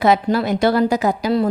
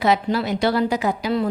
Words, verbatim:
కట్నం ఎంతో కొంత కట్నం